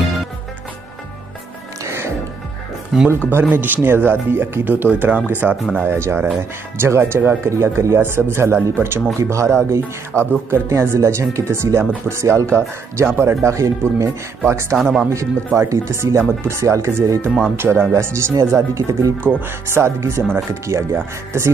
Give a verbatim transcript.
मुल्क भर में जश्न आज़ादी अकीदत और एहतराम के साथ मनाया जा रहा है। जगह जगह करिया करिया सब्ज़ हलाली परचमों की बहार आ गई। अब रुख करते हैं ज़िला झंग की तहसील अहमदपुर सियाल का, जहाँ पर अड्डा खेलपुर में पाकिस्तान अवामी खिदमत पार्टी तहसील अहमदपुर सियाल के ज़रिए तमाम चौदह अगस्त जश्न आज़ादी की तकरीब को सादगी से मुनक्किद किया गया। तहसील